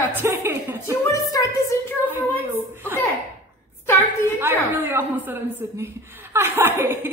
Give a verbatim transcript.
Do you want to start this intro for once? Okay, start the intro. I really almost said I'm Sydney. Hi.